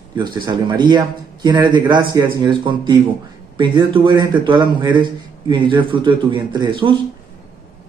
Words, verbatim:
Dios te salve María, llena eres de gracia, el Señor es contigo. Bendita tú eres entre todas las mujeres y bendito es el fruto de tu vientre Jesús.